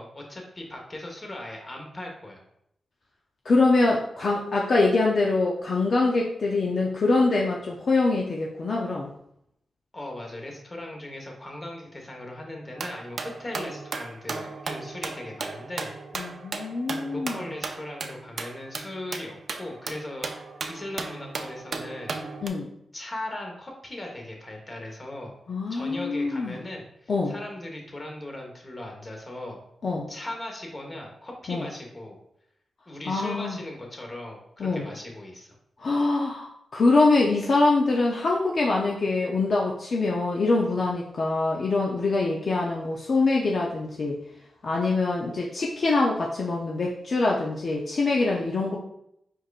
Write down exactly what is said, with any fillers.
어차피 밖에서 술을 아예 안 팔 거야. 그러면 관- 아까 얘기한 대로 관광객들이 있는 그런 데만 좀 허용이 되겠구나, 그럼. 어, 맞아. 레스토랑 중에서 관광객 대상으로 하는 데나 아니면 호텔 레스토랑들은 술이 되게 많은데, 로컬 레스토랑으로 가면은 술이 없고, 그래서 이슬람 문화권에서는 응. 차랑 커피가 되게 발달해서 저녁에 아, 가면은 어, 사람들이 도란도란 둘러 앉아서 어, 차 마시거나 커피 어. 마시고 우리 술 아, 마시는 것처럼 그렇게 어. 마시고 있어. 그러면 이 사람들은 한국에 만약에 온다고 치면 이런 문화니까 이런 우리가 얘기하는 뭐 소맥이라든지 아니면 이제 치킨하고 같이 먹는 맥주라든지 치맥이라든지 이런